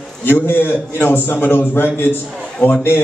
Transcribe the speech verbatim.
You hear, you know, some of those records on there.